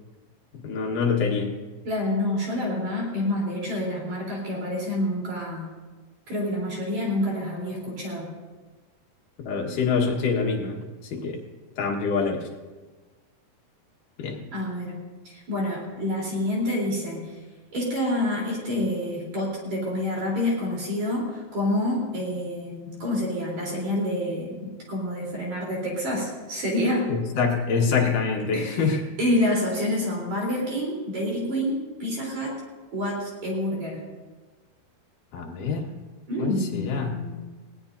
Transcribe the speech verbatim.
No, no lo tenía. Claro, no, yo la verdad, es más, de hecho, de las marcas que aparecen nunca, creo que la mayoría nunca las había escuchado. Claro, sí, no, yo estoy en la misma, así que estamos iguales. Bien. A ver, bueno, la siguiente dice, esta, este spot de comida rápida es conocido como, eh, ¿cómo sería? La señal de, como de frenar de Texas, ¿sería? Exact- exactamente. Y las opciones son Burger King, Dairy Queen, Pizza Hut, What's a Burger. A ver, ¿cuál Mm, será?